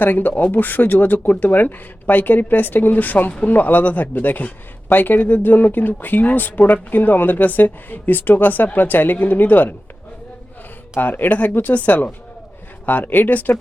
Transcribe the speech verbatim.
তারা কিন্তু অবশ্যই যোগাযোগ করতে পারেন। পাইকারি প্রাইসটা কিন্তু সম্পূর্ণ আলাদা থাকবে। দেখেন পাইকারিদের জন্য কিন্তু হিউজ প্রোডাক্ট কিন্তু আমাদের কাছে স্টক আছে, আপনারা চাইলে কিন্তু নিতে পারেন। আর এটা থাকবে হচ্ছে স্যালোয়ার। আর এই ড্রেসটার